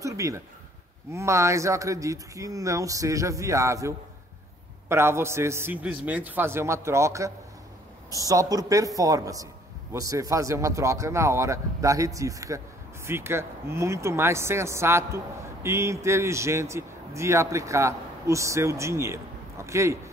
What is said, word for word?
turbina. Mas eu acredito que não seja viável para você simplesmente fazer uma troca só por performance. Você fazer uma troca na hora da retífica fica muito mais sensato e inteligente de aplicar o seu dinheiro, ok?